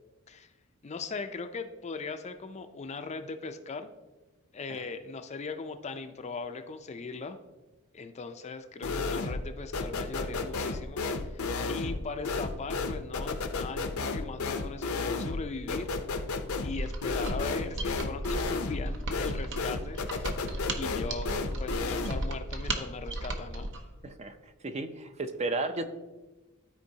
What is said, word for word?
No sé, creo que podría ser como una red de pescar. Eh, no sería como tan improbable conseguirla. Entonces creo que una red de pescar me ayudaría muchísimo. Y para escapar, pues no, nada, yo creo que más bien necesito sobrevivir y esperar a ver si de pronto me envían el rescate y yo pues voy a estar muerto mientras me rescatan, ¿no? Sí, esperar. Yo